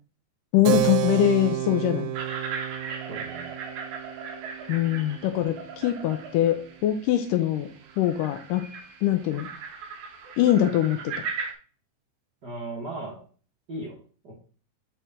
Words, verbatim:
オールトンベれそうじゃない。うん、だからキーパーって大きい人の方が楽、なんていうの、いいんだと思ってた。ああ、まあ、いいよ。